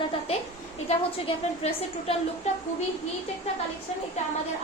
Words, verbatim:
এটা হচ্ছে কি আপনার ড্রেসের টোটাল লুকটা খুবই হিট একটা কালেকশন। এটা আমাদের